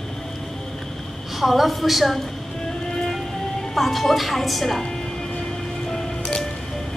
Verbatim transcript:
好了，福生，把头抬起来。